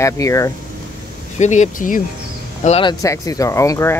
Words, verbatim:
Here, it's really up to you. A lot of taxis are on Grab.